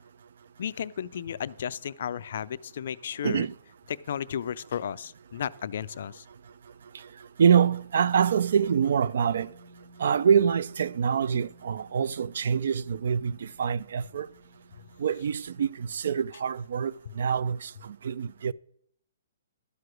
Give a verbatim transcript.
We can continue adjusting our habits to make sure technology works for us, not against us. You know, a- as I was thinking more about it, I realized technology uh, also changes the way we define effort. What used to be considered hard work now looks completely different.